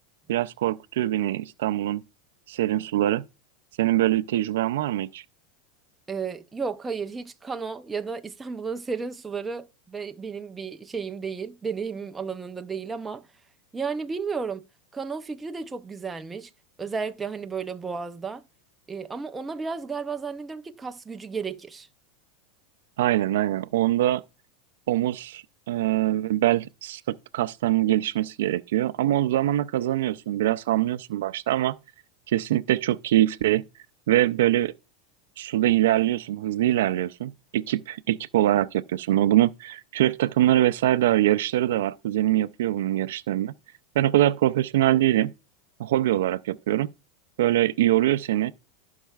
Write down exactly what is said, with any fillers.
Biraz korkutuyor beni İstanbul'un serin suları. Senin böyle bir tecrüben var mı hiç? Ee, yok, hayır, hiç kano ya da İstanbul'un serin suları be- benim bir şeyim değil, deneyimim alanında değil ama yani bilmiyorum. Kano fikri de çok güzelmiş. Özellikle hani böyle Boğaz'da. Ee, ama ona biraz galiba zannediyorum ki kas gücü gerekir. Aynen aynen. Onda omuz e, ve bel sırt kaslarının gelişmesi gerekiyor. Ama o zamanla kazanıyorsun. Biraz hamlıyorsun başta ama kesinlikle çok keyifli ve böyle suda ilerliyorsun, hızlı ilerliyorsun. Ekip ekip olarak yapıyorsun. O bunun kürek takımları vesaire de var, yarışları da var. Kuzenim yapıyor bunun yarışlarını. Ben o kadar profesyonel değilim. Hobi olarak yapıyorum. Böyle yoruyor seni.